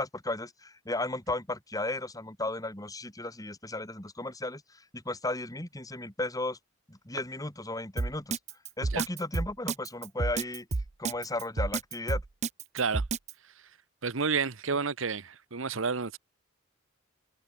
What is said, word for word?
porque a veces eh, han montado en parqueaderos, han montado en algunos sitios así especiales de centros comerciales y cuesta diez mil, quince mil pesos, diez minutos o veinte minutos. Es ya. Poquito tiempo, pero pues uno puede ahí como desarrollar la actividad. Claro. Pues muy bien, qué bueno que pudimos hablar de nuestro